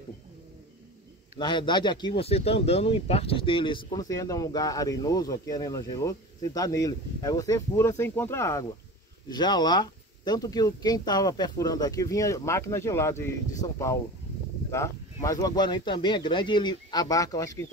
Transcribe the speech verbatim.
Na realidade aqui você está andando em partes dele. Quando você anda em um lugar arenoso, aqui arenogeloso, você está nele. Aí você fura, você encontra água. Já lá, tanto que quem estava perfurando aqui vinha máquina de lá de, de São Paulo, tá? Mas o Aguarani também é grande, ele abarca, eu acho que